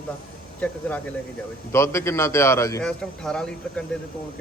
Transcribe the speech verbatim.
ਦਾ check ਕਰਾ ਕੇ ਲੈ ਕੇ ਜਾਵੇ। ਦੁੱਧ ਕਿੰਨਾ ਤਿਆਰ ਆ ਜੀ? ਇਸ ਟਾਈਮ ਅਠਾਰਾਂ ਲੀਟਰ ਕੰਡੇ ਦੇ ਤੋਲ